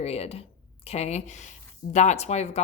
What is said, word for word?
period. Okay. That's why I've got